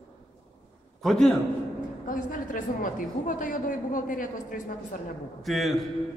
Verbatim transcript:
Kodėl? Gal jūs galite rezumuoti, buvo toje juodoje buhalterijoje tuos trejus metus ar nebuvo? Tai